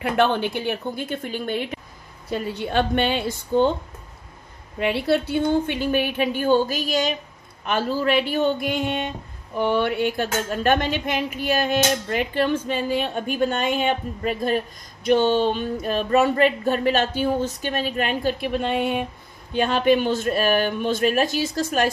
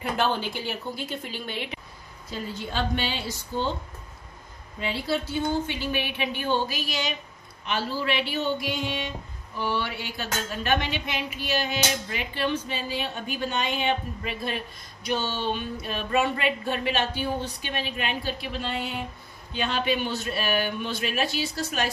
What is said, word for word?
ठंडा होने के लिए रखूँगी कि फिलिंग मेरी। चलिए जी, अब मैं इसको रेडी करती हूँ। फिलिंग मेरी ठंडी हो गई है, आलू रेडी हो गए हैं और एक अदद अंडा मैंने फेंट लिया है। ब्रेड क्रम्स मैंने अभी बनाए हैं, अपने घर जो ब्राउन ब्रेड घर में लाती हूँ उसके मैंने ग्राइंड करके बनाए हैं। यहाँ पे मोज़रेला चीज़ का स्लाइस